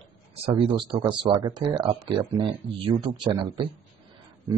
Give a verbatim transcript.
सभी दोस्तों का स्वागत है आपके अपने YouTube चैनल पे।